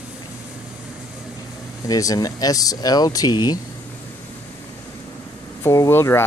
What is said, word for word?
It is an S L T four-wheel drive.